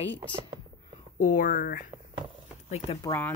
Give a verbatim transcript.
white or like the bronze